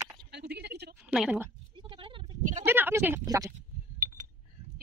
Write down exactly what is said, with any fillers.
नहीं ऐसा नहीं होगा, देखना अपने उसके हिसाब से।